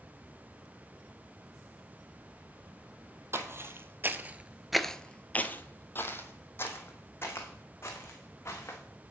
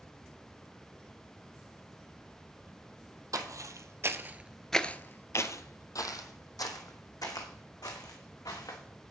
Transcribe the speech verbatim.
(no speech)